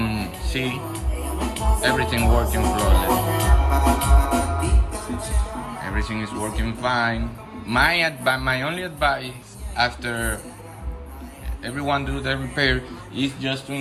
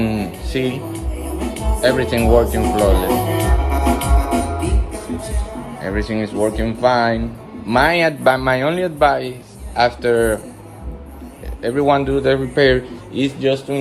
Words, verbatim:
See, everything working flawless. Everything is working fine. My advice, my only advice after everyone do the repair is just to